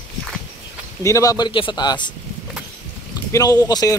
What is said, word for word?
Hindi na babalik yan sa taas. Pinukuko ko sa'yo